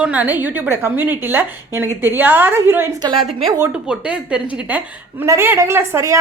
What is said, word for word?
நான் யூடியூபோட கம்யூனிட்டியில் எனக்கு தெரியாத ஹீரோயின்ஸ்க்கு எல்லாத்துக்குமே ஓட்டு போட்டு தெரிஞ்சுக்கிட்டேன். நிறைய இடங்களில் சரியான